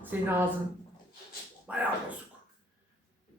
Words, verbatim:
Senin ağzın bayağı bozuk.